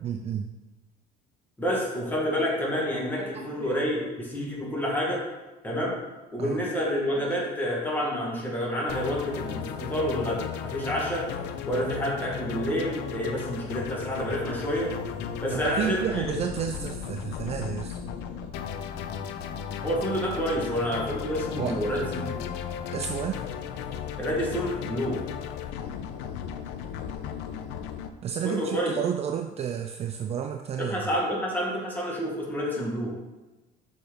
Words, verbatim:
بس وخلي بالك كمان يعني مكة فندق رايق بسي في بكل حاجه تمام. آه. وبالنسبه للوجبات آه، طبعا ما- مش هيبقى معانا غير وجبه الفطار والغدا، مفيش عشاء ولا في حد اكل بالليل. هي بس مشكلتها الساعه بتاعتنا شويه، بس طب احنا في في شايفين حجوزات يا اسطى في في الفنادق يا اسطى؟ هو الفندق ده كويس، وانا فندق ده اسمه هو راديسون اسمه ايه؟ راديسون بلو. بس انا كنت فندق شفت كويس. عروض عروض في في برامج تانية. ابحث عنه ابحث عنه ابحث عنه شوف اسمه راديسون بلو.